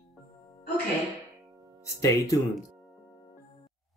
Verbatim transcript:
Okay. Stay tuned.